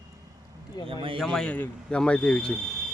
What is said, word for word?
यमाई देवीची